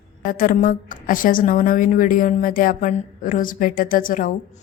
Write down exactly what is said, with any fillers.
तर मग अशाच नवनवीन व्हिडिओंमध्ये आपण रोज भेटतच राहू.